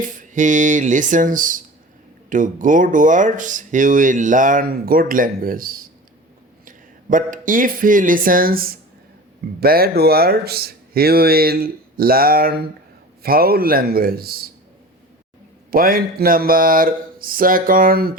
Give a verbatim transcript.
If he listens to good words, he will learn good language. But if he listens bad words, he will learn foul language. Point number second,